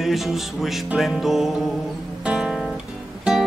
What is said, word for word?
Jesus o esplendor.